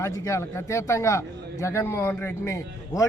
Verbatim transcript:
రాజకీయాలకు అతీతంగా జగన్మోహన్ రెడ్డిని